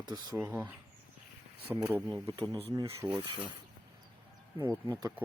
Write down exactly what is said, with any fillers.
свого саморобного бетонозмішувача. Ну от на такому.